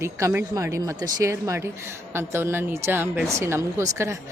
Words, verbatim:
comment ಮಾಡಿ ಮತ್ತು share ಮಾಡಿ ಅಂಥವನ್ನ ನಿಜ ಬೆಳೆಸಿ ನಮಗೋಸ್ಕರ